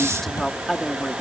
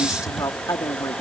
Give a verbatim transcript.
to help other worthy